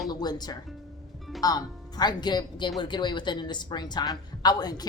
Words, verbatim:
the winter. Um, probably get, get, get away with it in the springtime. I wouldn't care.